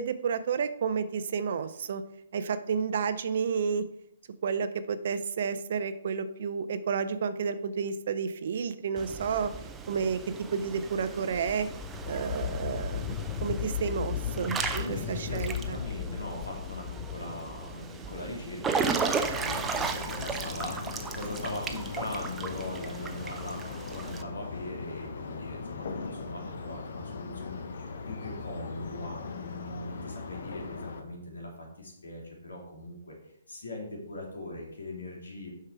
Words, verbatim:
Depuratore come ti sei mosso? Hai fatto indagini su quello che potesse essere quello più ecologico anche dal punto di vista dei filtri, non so, come che tipo di depuratore è? Uhm, come ti sei mosso in questa scelta? Non ho fatto una cosa una ricerca quando stava filtrando non stavo avere e quindi insomma tutto sommato ho trovato una soluzione più che congrua, non ti saprei dire esattamente nella fattispecie, però comunque sia il depuratore che l'energia